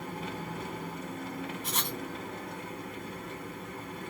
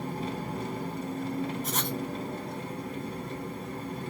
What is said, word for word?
(no speech)